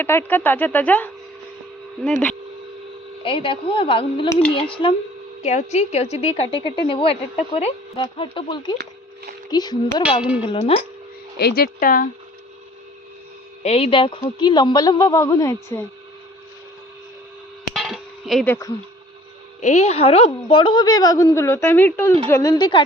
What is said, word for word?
টাটকা তাজা তাজা এই দেখো বাগুনগুলো আমি নিয়ে আসলাম কেউচি কেউচি দিয়ে কাটে কাটে নেবো একটা একটা করে। দেখো একটু পুলকি কি সুন্দর বাগুনগুলো না, এই যেটা এই দেখো কি লম্বা লম্বা বাগুন হয়েছে, এই দেখো এই আরো বড় হবে বাগুনগুলো, তো আমি একটু জলদি কাট